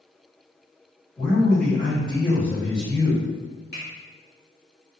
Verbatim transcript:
Where were the ideals of his youth?